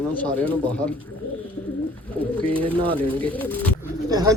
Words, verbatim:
ਉਹਨਾਂ ਸਾਰਿਆਂ ਨੂੰ ਬਾਹਰ ਓਕੇ ਨਹਾ ਲੈਣਗੇ।